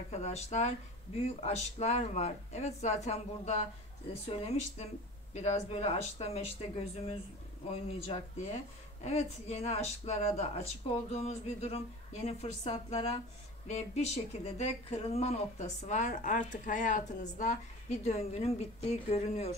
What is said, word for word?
arkadaşlar. Büyük aşklar var. Evet, zaten burada söylemiştim. Biraz böyle aşkta meşte gözümüz oynayacak diye. Evet, yeni aşklara da açık olduğumuz bir durum. Yeni fırsatlara ve bir şekilde de kırılma noktası var. Artık hayatınızda bir döngünün bittiği görünüyor.